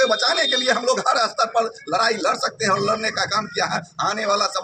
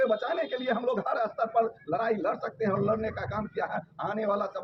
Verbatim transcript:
बचाने के लिए हम लोग हर स्तर पर लड़ाई लड़ सकते हैं और लड़ने का काम किया है। आने वाला